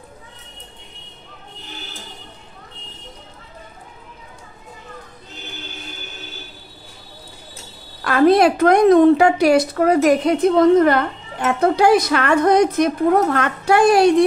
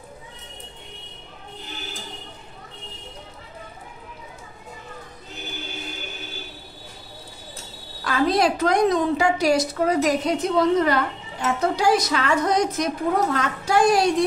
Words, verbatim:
আমি একটুই নুনটা টেস্ট করে দেখেছি বন্ধুরা, এতটাই স্বাদ হয়েছে, পুরো ভাতটাই এই